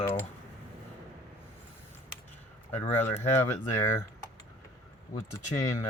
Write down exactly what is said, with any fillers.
So I'd rather have it there with the chain